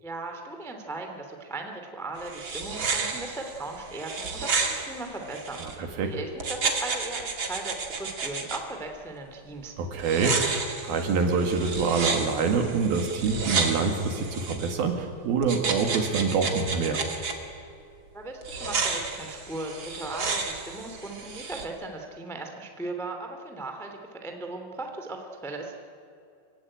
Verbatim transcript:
Ja, Studien zeigen, dass so kleine Rituale die Stimmung heben, das Vertrauen stärken und das Teamklima verbessern. Ah, Sie perfekt. helfen, dass sich alle eher als Teil der Gruppe fühlen, auch bei wechselnden Teams. Okay. Reichen denn solche Rituale alleine, um das Teamklima langfristig zu verbessern? Oder braucht es dann doch noch mehr? Da bist du schon auf der richtigen Spur. So Rituale wie Stimmungsrunden, die verbessern das Klima erstmal spürbar, aber für nachhaltige Veränderungen braucht es oft Trellis.